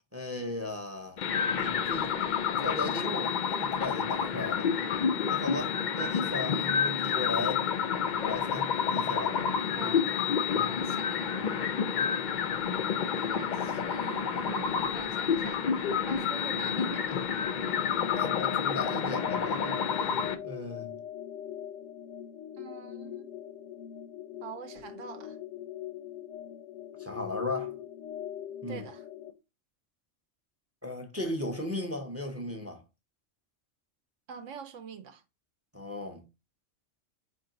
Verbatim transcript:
哎呀，就跳到一个更快的打法了。那好吧，那你想替我来来猜一下吧。我想一下，嗯。嗯，好，我想到了。想好了是吧？对的。嗯。呃，这个有生命吗？没有生命吧？啊，没有生命的。哦。